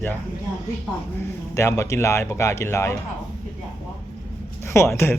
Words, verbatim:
ยาแต่ทำบ่กินลายบ่กล้ากินลายหัวแต่